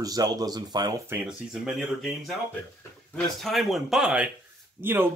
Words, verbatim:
Zeldas and Final Fantasies and many other games out there. And as time went by, you know,